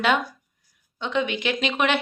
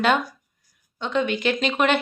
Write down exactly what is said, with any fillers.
ఒక వికెట్ని కూడా